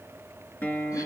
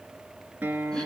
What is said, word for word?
(no speech)